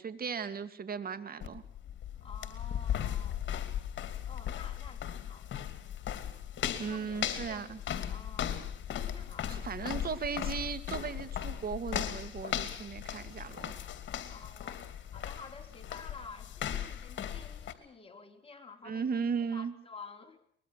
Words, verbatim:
随店就随便买买咯。哦，哦，那那挺好。嗯，是呀。哦，反正坐飞机，坐飞机出国或者回国就顺便看一下咯。好的好的，学到了，谢谢你的建议，我一定好好的学化妆。